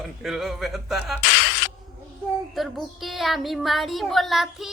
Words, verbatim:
তোর বুকে আমি মারিব লাথি।